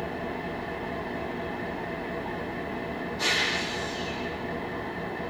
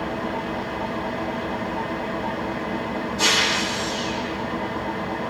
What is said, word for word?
(no speech)